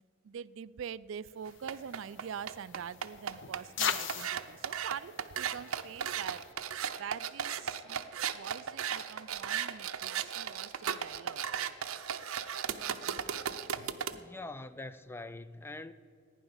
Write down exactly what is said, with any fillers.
They debate, they focus on ideas and rather than personal identity. So parliament becomes space where various voices become joining in a clashing voice dialogue. Yeah, that's right. And